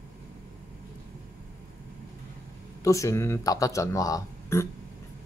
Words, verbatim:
都算答得準喎嚇。